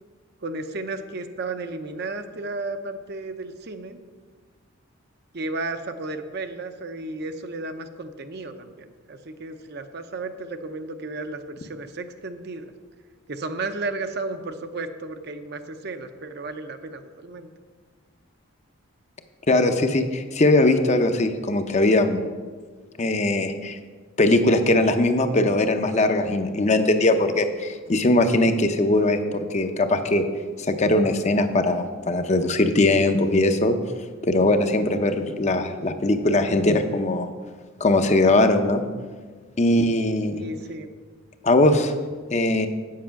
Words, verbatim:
con escenas que estaban eliminadas de la parte del cine, que vas a poder verlas y eso le da más contenido también. Así que si las vas a ver, te recomiendo que veas las versiones extendidas, que son más largas aún, por supuesto, porque hay más escenas, pero valen la pena totalmente. Claro, sí, sí, sí había visto algo así, como que había eh, películas que eran las mismas, pero eran más largas y, y no entendía por qué. Y sí me imaginé que seguro es porque capaz que sacaron escenas para, para reducir tiempos y eso, pero bueno, siempre es ver la, las películas enteras como, como se grabaron, ¿no? Y sí, sí. A vos, eh,